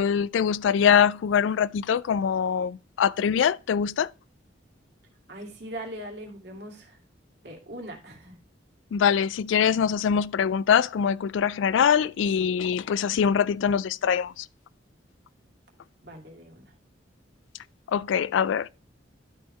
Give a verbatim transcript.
¿Te gustaría jugar un ratito como a trivia? ¿Te gusta? Ay, sí, dale, dale, juguemos de una. Vale, si quieres nos hacemos preguntas como de cultura general y pues así un ratito nos distraemos. Vale, de una. Ok, a ver.